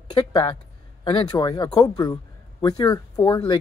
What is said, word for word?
kick back, and enjoy a cold brew with your four-legged